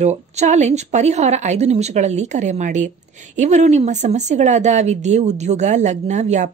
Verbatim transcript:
Challenge ಪರಿಹಾರ ಐದು ನಿಮಿಷಗಳಲ್ಲಿ ಕರೆ ಮಾಡಿ. ಇವರು ನಿಮ್ಮ ಸಮಸ್ಯೆಗಳಾದ ವಿದ್ಯೆ, ಉದ್ಯೋಗ, ಲಗ್ನ, ವ್ಯಾಪಾರ